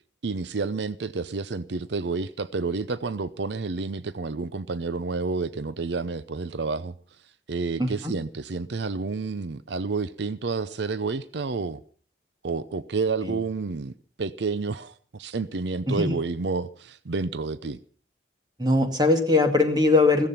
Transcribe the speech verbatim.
Inicialmente te hacía sentirte egoísta, pero ahorita cuando pones el límite con algún compañero nuevo de que no te llame después del trabajo, eh, ¿qué Ujú. sientes? ¿Sientes algún algo distinto a ser egoísta o, o, o queda Sí. algún pequeño sentimiento de egoísmo dentro de ti? No, ¿sabes qué? He aprendido a ver